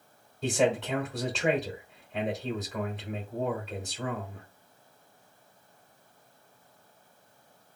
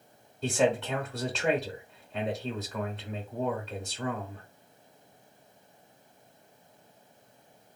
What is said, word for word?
He said the Count was a traitor, and that he was going to make war against Rome.